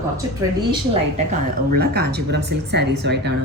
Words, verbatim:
കുറച്ച് ട്രഡീഷണൽ ആയിട്ട് ഉള്ള കാഞ്ചീപുരം സിൽക്ക് സാരീസുമായിട്ടാണ്